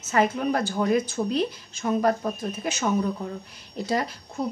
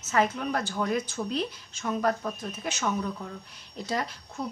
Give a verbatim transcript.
Cyclone বা ঝড়ের ছবি সংবাদপত্র থেকে সংগ্রহ করো। এটা খুব